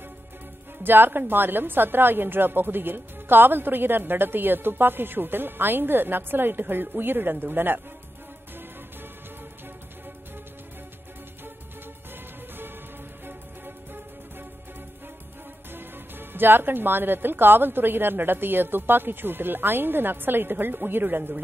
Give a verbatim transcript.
ஜார்க்கண்ட் மாநிலம் சத்ரா என்ற பகுதியில் காவல்துறையினர் நடத்திய துப்பாக்கிச் சூட்டில் ஐந்து நக்சலைட்டுகள் உயிரிழந்துள்ளனர். ஜார்க்கண்ட் மாநிலத்தில் காவல்துறையினர் நடத்திய துப்பாக்கிச் சூட்டில் ஐந்து நக்சலைட்டுகள் உயிரிழந்துள்ளனர்.